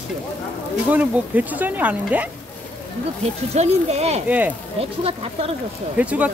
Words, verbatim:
이거는 뭐 배추전이 아닌데? 이거 배추전인데 예. 배추가 다 떨어졌어. 배추가